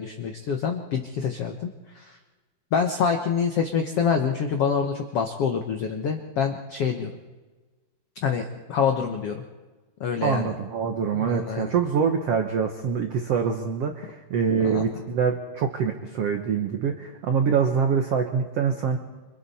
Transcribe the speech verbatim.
düşünmek istiyorsam bitki seçerdim. Ben sakinliği seçmek istemezdim çünkü bana orada çok baskı olurdu üzerinde. Ben şey diyorum. Hani hava durumu diyorum. Öyle yani. Anladım. Hava durumu. Evet. Yani çok zor bir tercih aslında ikisi arasında. Ee, bitkiler çok kıymetli söylediğim gibi. Ama biraz daha böyle sakinlikten sen